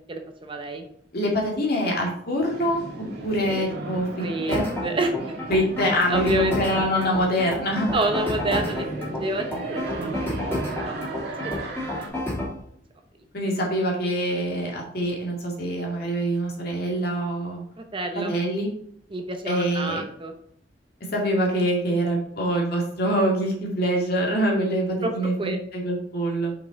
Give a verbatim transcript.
Che le faceva lei? Le patatine al forno oppure tipo fritte? Fritte. Fritte, ah Ovviamente okay, la nonna moderna. nonna moderna le friggeva Quindi sapeva che a te, non so se magari avevi una sorella o Fratello. fratelli, Gli piaceva un ehm, sacco. sapeva che che era un po' il vostro guilty pleasure quelle Proprio patatine que fritte col pollo.